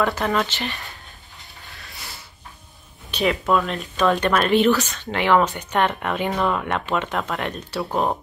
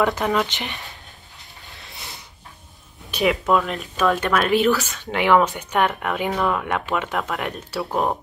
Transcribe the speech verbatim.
Cuarta noche que por el, todo el tema del virus no íbamos a estar abriendo la puerta para el truco